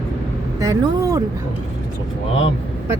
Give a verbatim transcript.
แต่นู่นสดงาม